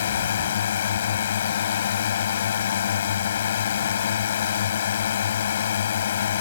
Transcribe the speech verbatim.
(no speech)